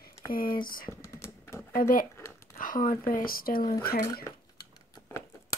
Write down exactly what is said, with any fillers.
is a bit hard, but it's still okay.